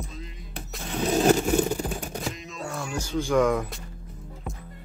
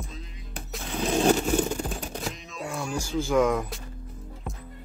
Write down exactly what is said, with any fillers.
Um, this was a